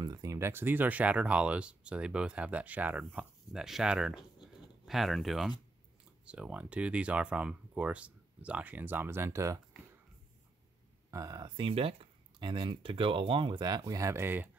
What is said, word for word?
the theme deck. So these are Shattered Hollows, so they both have that shattered that shattered pattern to them. So one, two. These are from, of course, Zacian Zamazenta uh, theme deck. And then to go along with that, we have a